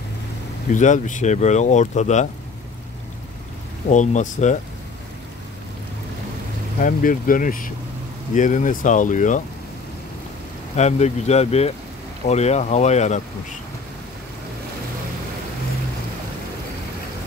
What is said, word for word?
Güzel bir şey böyle ortada olması. Hem bir dönüş yerini sağlıyor, hem de güzel bir oraya hava yaratmış.